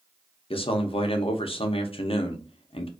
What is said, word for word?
Guess I'll invite him over some afternoon and